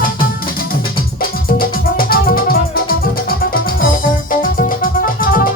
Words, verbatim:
(no speech)